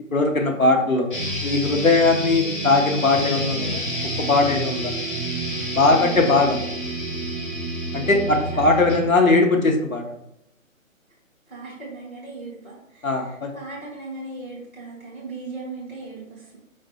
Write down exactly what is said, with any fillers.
ఇప్పటివరకు విన్న పాటల్లో మీ హృదయాన్ని తాకిన పాట ఏమన్నా ఉందా? ఒక్క పాట ఏదో ఉందా? బాగా అంటే బాగా అంటే ఆ పాట వినగానే ఏడుపు వచ్చేసిన పాట. పాట వినగానే ఏడుపా? పాట వినగానే ఏడుపు కాదు కానీ బీజిఎం వింటే ఏడుపు వస్తుంది.